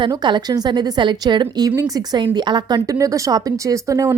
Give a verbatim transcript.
తను కలెక్షన్స్ అనేది సెలెక్ట్ చేయడం ఈవినింగ్ సిక్స్ అయింది. అలా కంటిన్యూగా షాపింగ్ చేస్తూనే